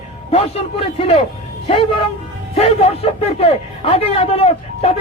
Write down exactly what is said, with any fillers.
ধর্ষণ করেছিল সেই বরং সেই ধর্ষকদেরকে আগে আদালত